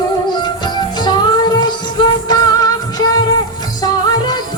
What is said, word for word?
सारस्वताक्षर सार